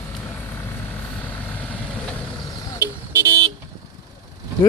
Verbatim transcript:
Ne?